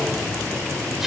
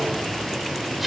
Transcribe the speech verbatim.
(no speech)